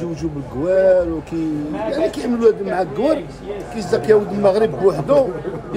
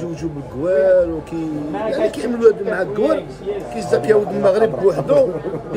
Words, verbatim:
زوجو بالكوار وكي يعني كيعملوا هذا مع الكوار كيزدك يا ولد المغرب بوحدو.